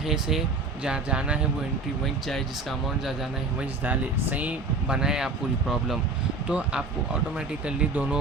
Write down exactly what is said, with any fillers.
से जहाँ जाना है वो एंट्री वहीं जाए, जिसका अमाउंट जहाँ जाना है वहीं डाले, सही बनाए आप पूरी प्रॉब्लम, तो आपको ऑटोमेटिकली दोनों